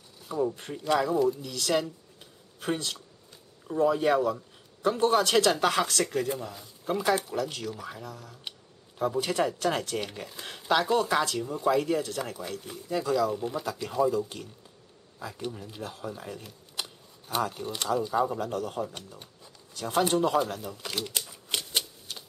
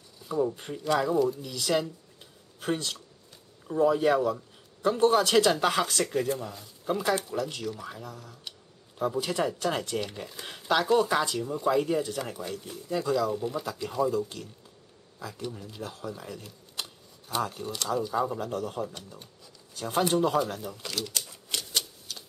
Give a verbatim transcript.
嗰部 Pre 係嗰部 Nissan Prince Royale 咁，咁嗰架車真係得黑色嘅啫嘛，咁梗係焗撚住要買啦。同埋部車真係真係正嘅，但係嗰個價錢會唔會貴啲咧？就真係貴啲，因為佢又冇乜特別開到件。唉，屌唔撚住啦，開埋啦添。啊屌，搞到搞咁撚耐都開唔撚到，成分鐘都開唔撚到，屌！